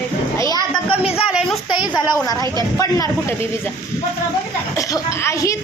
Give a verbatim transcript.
आता कमी झालंय नुसतं इजा लावणार आहे त्यात पडणार कुठं बी विजा ही